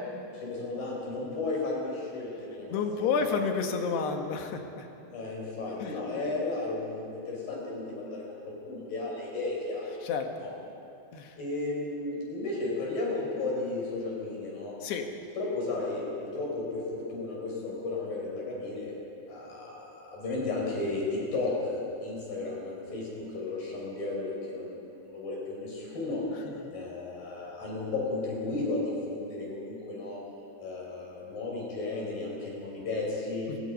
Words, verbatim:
Ce ne sono tanti, non puoi farmi scegliere. Non puoi farmi questa domanda. Eh, infatti, no, è interessante quindi parlare con qualcuno che ha le idee chiare. Certo. E invece parliamo un po' di social media, no? Sì. Purtroppo sai, purtroppo per fortuna, questo ancora magari è da capire, uh, ovviamente anche TikTok, Instagram, Facebook lo lasciamo indietro perché non lo vuole più nessuno, uh, hanno un po' contribuito a diffondere comunque no, uh, nuovi generi, anche nuovi pezzi.